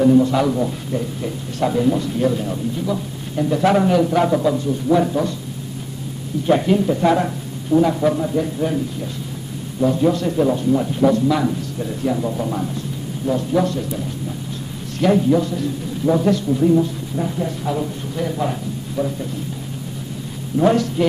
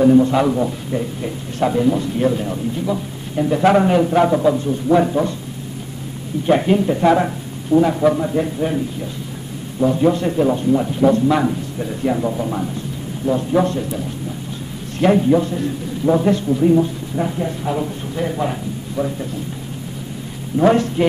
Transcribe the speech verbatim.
tenemos algo que, que, que sabemos, y es neolítico, empezaron el trato con sus muertos y que aquí empezara una forma de religiosidad. Los dioses de los muertos, los manes, que decían los romanos, los dioses de los muertos. Si hay dioses, los descubrimos gracias a lo que sucede por aquí, por este punto. No es que